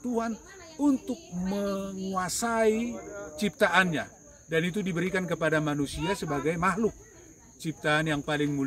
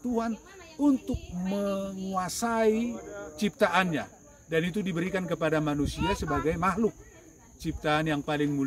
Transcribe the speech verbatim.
Tuhan untuk menguasai ciptaannya. Dan itu diberikan kepada manusia sebagai makhluk ciptaan yang paling mulia.